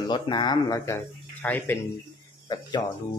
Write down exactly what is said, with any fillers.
รดน้ำเราจะใช้เป็นแบบเจาะรู